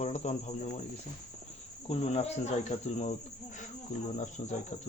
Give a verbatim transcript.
তখন ভাবলাম মরে গেছে। কুল্লু নাফসিন যায়কাতুল মাউত, কুল্লু নাফসিন যায়কাতুল